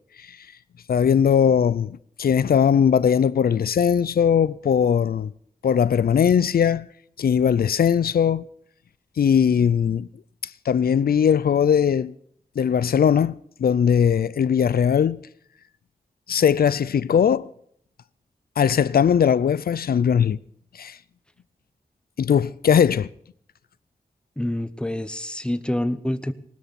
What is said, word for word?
Estaba viendo quiénes estaban batallando por el descenso, por, por la permanencia, quién iba al descenso. Y mm, también vi el juego de, del Barcelona, donde el Villarreal se clasificó al certamen de la UEFA Champions League. ¿Y tú, qué has hecho? Mm, Pues sí, yo últimamente